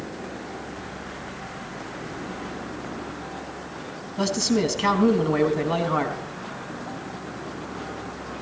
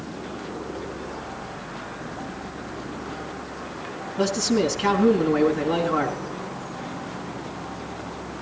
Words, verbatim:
Thus dismissed, Calhoun went away with a light heart.